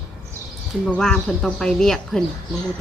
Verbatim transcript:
เพิ่นบ่ว่างเพิ่นต้องไปเวียกเพิ่นบ่